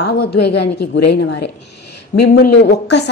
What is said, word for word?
భావోద్వేగానికి గురైన వారే. మిమ్మల్ని ఒక్కసారి